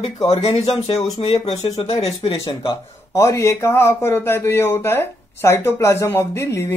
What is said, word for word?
Organism है उसमें ये प्रोसेस होता है रेस्पिरेशन का। और ये कहाँ ऑकर होता है, तो ये होता है साइटोप्लाज्म ऑफ द लिविंग